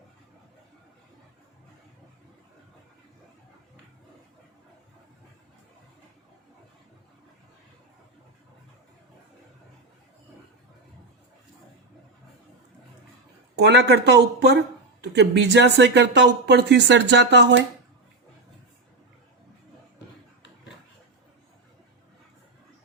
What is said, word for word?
કોના કરતા ઉપર? તો કે બીજાશય કરતા ઉપરથી સર્જાતા હોય.